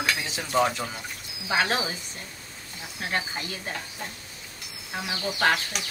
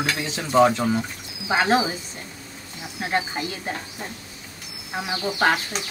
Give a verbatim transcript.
Notification পাওয়ার জন্য। ভালো হয়েছে, আপনারা খাইয়ে দেখছেন, আমাকেও পাশ হয়েছে।